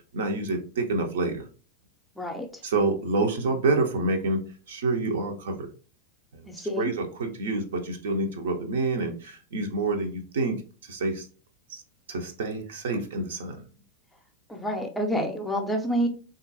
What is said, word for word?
not use a thick enough layer. Right. So lotions are better for making sure you are covered. I And see. sprays are quick to use, but you still need to rub them in and use more than you think to stay s- s- to stay safe in the sun. Right. Okay. Well, definitely